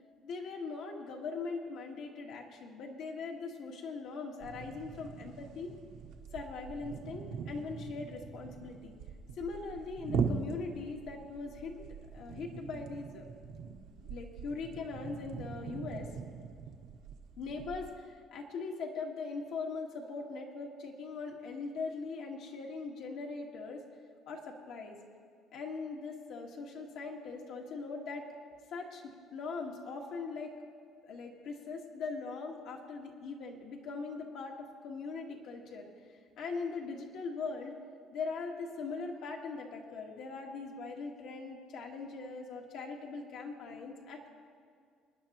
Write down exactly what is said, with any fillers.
They were not government mandated action, but they were the social norms arising from empathy, survival instinct, and even shared responsibility. Similarly, in the communities that was hit uh, hit by these uh, like hurricanes in the U S, neighbors actually set up the informal support network, checking on elderly and sharing generators or supplies. And this uh, social scientist also note that such norms often like like persist the long after the event, becoming the part of community culture. And in the digital world, there are the similar pattern that occur. There are these viral trend challenges or charitable campaigns at